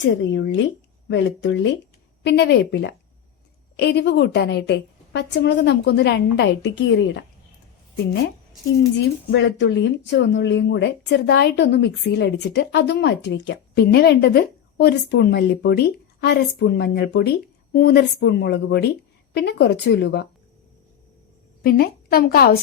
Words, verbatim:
ചെറിയുള്ളി, വെളുത്തുള്ളി, പിന്നെ വേപ്പില. എരിവ് കൂട്ടാനായിട്ടേ പച്ചമുളക് നമുക്കൊന്ന് രണ്ടായിട്ട് കീറിയിടാം. പിന്നെ ഇഞ്ചിയും വെളുത്തുള്ളിയും ചുവന്നുള്ളിയും കൂടെ ചെറുതായിട്ടൊന്ന് മിക്സിയിൽ അടിച്ചിട്ട് അതും മാറ്റിവെക്കാം. പിന്നെ വേണ്ടത് ഒരു സ്പൂൺ മല്ലിപ്പൊടി, അര സ്പൂൺ മഞ്ഞൾപ്പൊടി, മൂന്നര സ്പൂൺ മുളക് പൊടി, പിന്നെ കുറച്ച് ഉലുവ. പിന്നെ നമുക്ക് ആവശ്യം